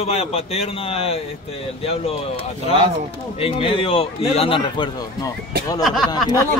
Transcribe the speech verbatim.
Vaya paterna, este, el diablo atrás, en medio y andan refuerzos. No, todos los que están aquí.